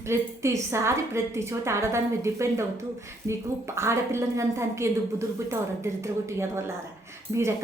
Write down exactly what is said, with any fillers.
ప్రతిసారి ప్రతి చోట ఆడదాని మీద డిపెండ్ అవుతూ నీకు ఆడపిల్లని అంతానికి ఎందుకు బుద్ధులు పుట్టావరా దరిద్ర కొట్టి ఎదవల్లారా మీరు